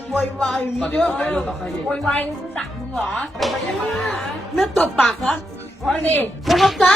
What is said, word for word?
โวยวายมีเรื่องโวยวายนี่คือสั่งมึงเหรอเป็นไปได้ไหมแม่ตบปากเหรอพอดิไม่เข้าใจ